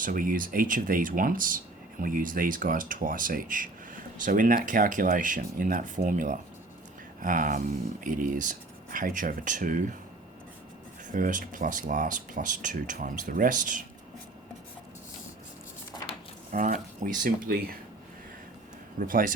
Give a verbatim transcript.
So we use each of these once, and we use these guys twice each. So in that calculation, in that formula, um, it is h over two, first plus last plus two times the rest. Alright, we simply replace